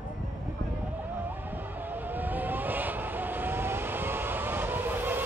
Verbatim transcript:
(no speech)